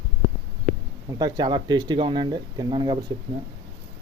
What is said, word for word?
అంతా చాలా టేస్టీగా ఉన్నాయండి. తిన్నాను కాబట్టి చెప్తున్నా.